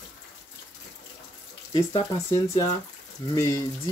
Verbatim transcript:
Esta paciencia me di